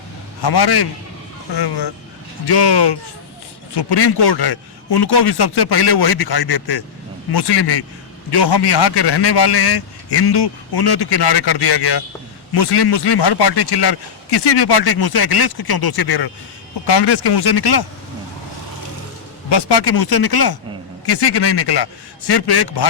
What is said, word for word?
हमारे जो supreme court है उनको भी सबसे पहले वही दिखाई देते हैं, मुस्लिम ही। जो हम यहाँ के रहने वाले हैं हिंदू, उन्हें तो किनारे कर दिया गया। मुस्लिम मुस्लिम हर पार्टी चिल्ला, किसी भी पार्टी के मुँह से अखिलेश को क्यों दोषी दे रहे हो? तो कांग्रेस के मुँह से निकला, बसपा के मुँह से निकला, किसी के नहीं निकला। सिर्फ एक